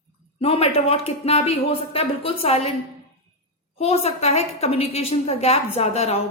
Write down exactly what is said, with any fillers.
No matter what, कितना भी हो सकता है, बिल्कुल साइलेंट हो सकता है कि कम्युनिकेशन का गैप ज्यादा रहा हो।